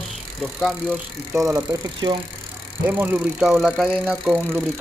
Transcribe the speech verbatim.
los cambios y toda la perfección. Hemos lubricado la cadena con lubricante